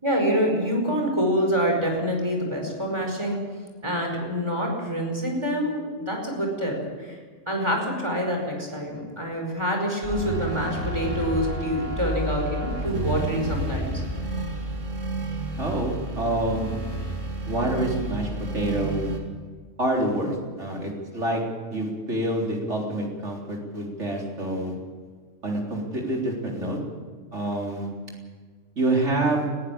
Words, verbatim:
Yeah, you know, Yukon coals are definitely the best for mashing, and not rinsing them, that's a good tip. I'll have to try that next time. I've had issues with my mashed potatoes du- turning out, you know, too watery sometimes. Oh, um, watery mashed potato are the worst. Uh, it's like you build the ultimate comfort food pesto on a completely different note. Um, you have